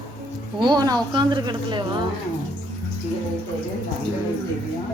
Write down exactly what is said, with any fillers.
ஓ நான் உட்காந்துருக்க இடத்துலவா?